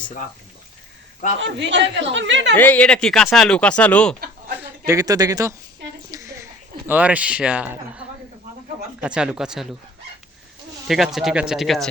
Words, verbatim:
এই এটা কি কাঁচা আলু কাঁচা আলু দেখি তো দেখি তো আরে শালা কাঁচা আলু কাঁচা আলু ঠিক আছে ঠিক আছে ঠিক আছে